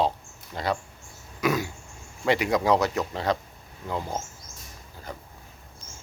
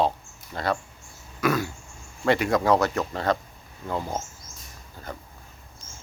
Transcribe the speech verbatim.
ออกนะครับ ไม่ถึงกับเงากระจกนะครับเงาหมอกนะครับ